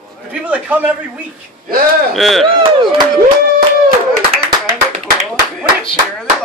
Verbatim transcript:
The people that come every week. Yeah! Yeah. Woo! Woo!